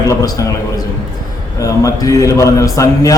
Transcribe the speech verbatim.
പ്രശ്നങ്ങളെ കുറിച്ചും മറ്റു രീതിയിൽ പറഞ്ഞാൽ സന്യാ